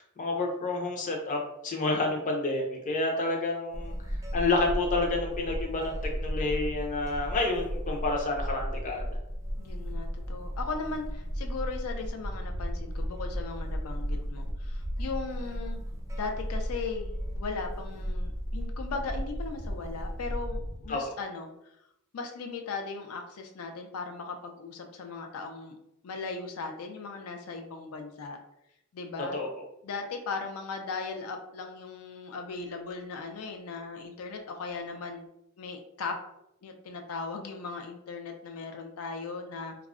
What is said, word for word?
Mga work from home setup simula nung pandemic kaya talagang ang laki po talaga ng pinag-iba ng teknolohiya na ngayon kumpara sa nakaraang dekada. Yun nga, totoo. Ako naman siguro isa rin sa mga napansin ko bukod sa mga nabanggit mo, yung dati kasi wala pang hin kumbaga hindi pa naman sa wala, pero mas Opo, ano, mas limitado yung access natin para makapag-usap sa mga taong malayo sa'tin, yung mga nasa ibang bansa, 'di ba? totoo po. Dati parang mga dial up lang yung available na ano, eh, na internet o kaya naman may cap yung tinatawag yung mga internet na meron tayo na